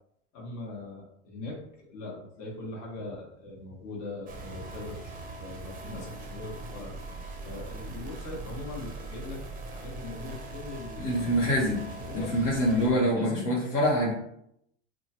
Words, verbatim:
أما هناك لأ، بتلاقي كل حاجة آآ موجودة، آآ تقدر تشوف لو في مثلًا شروط ف فالويب سايت عمومًا جايب لك الحاجات اللي موجودة في كل اللي في ال المخازن، اللي في المخازن، اللي هو لو ما فيش موجود في الفرع هي